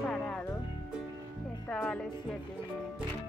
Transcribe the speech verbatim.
parado. Esta vale siete mil.